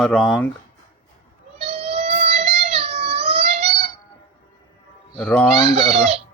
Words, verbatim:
wrong, wrong, wrong.